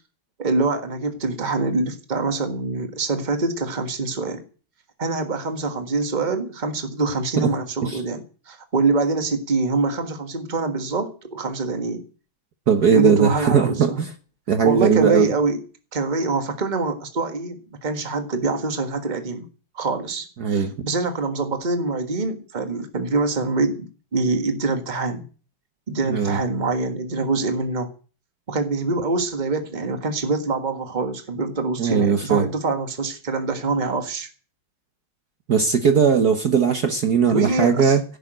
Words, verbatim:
اللي هو انا جبت امتحان اللي بتاع مثلا السنه اللي فاتت كان خمسين سؤال، هنا هيبقى خمسة وخمسين سؤال، خمسة ضد خمسين هم نفسهم القدام، واللي بعدين ستين هم ال خمسة وخمسين بتوعنا بالظبط وخمسه تانيين. طب ايه ده ممكن ده تبقى حاجه عامله بالظبط. دي حاجة والله كان غريبة رايق أوي. قوي، كان رايق. هو فاكرنا من اصل هو ايه، ما كانش حد بيعرف يوصل للحاجات القديمه خالص، أيوة. بس احنا كنا مظبطين المعيدين، فكان في مثلا معيد بيدينا امتحان، يدينا أيوة. امتحان معين، يدينا جزء منه، وكان بيبقى وسط دايرتنا يعني، ما كانش بيطلع بره خالص، كان بيفضل وسطينا أيوة يعني. الدفعه فاهم. الدفعه ما وصلش الكلام ده عشان هو ما يعرفش. بس كده لو فضل عشر سنين ولا طبيعي اصل. حاجة